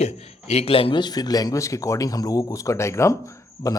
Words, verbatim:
ठीक है, एक लैंग्वेज, फिर लैंग्वेज के अकॉर्डिंग हम लोगों को उसका डायग्राम बना